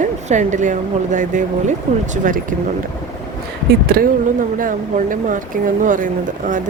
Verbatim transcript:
ഫ്രണ്ടിലെ arm hole ഇതേപോലെ കുഴിച്ച് വരയ്ക്കുന്നുണ്ട്. ഇത്രയേ ഉള്ളൂ നമ്മുടെ ആം ഹോളിൻ്റെ മാർക്കിംഗ് എന്ന് പറയുന്നത്. ആദ്യം